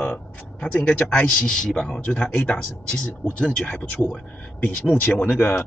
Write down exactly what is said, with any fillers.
呃，它这应该叫 I C C 吧，哈，就是它 A D A S， 其实我真的觉得还不错哎，比目前我那个